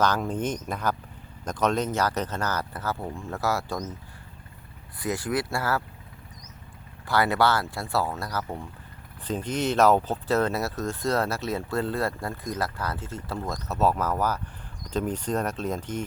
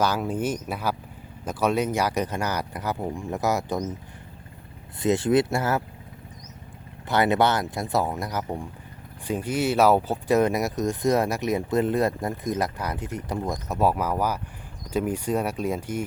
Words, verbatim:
ฟางนี้นะครับแล้วก็เล่นยาเกินขนาดนะครับผมแล้วก็จนเสียชีวิตนะครับภายในบ้านชั้นสองนะครับผมสิ่งที่เราพบเจอนั่นก็คือเสื้อนักเรียนเปื้อนเลือดนั่นคือหลักฐานที่ตำรวจเขาบอกมาว่าจะมีเสื้อนักเรียนที่